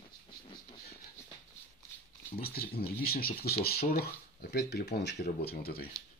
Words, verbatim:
Быстрый, энергичный, чтобы слышал шорох. Опять перепоночки работаем вот этой.